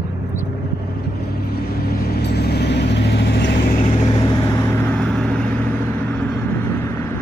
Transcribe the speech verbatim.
(no speech)